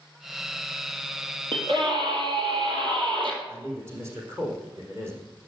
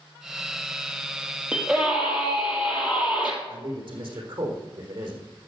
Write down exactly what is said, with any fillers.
I'll leave it to Mister Colt if it isn't.